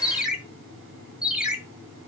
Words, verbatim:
(no speech)